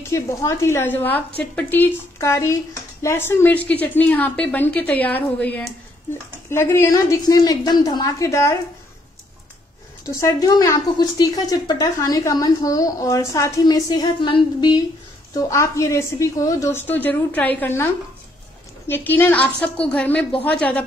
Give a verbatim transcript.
देखिए बहुत ही लाजवाब चटपटी कारी लहसुन मिर्च की चटनी यहाँ पे बन के तैयार हो गई है। लग रही है ना दिखने में एकदम धमाकेदार। तो सर्दियों में आपको कुछ तीखा चटपटा खाने का मन हो और साथ ही में सेहतमंद भी, तो आप ये रेसिपी को दोस्तों जरूर ट्राई करना। यकीनन आप सबको घर में बहुत ज्यादा